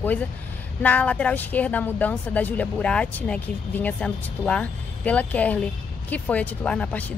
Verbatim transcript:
coisa. Na lateral esquerda, a mudança da Júlia Buratti, né, que vinha sendo titular, pela Kerley, que foi a titular na partida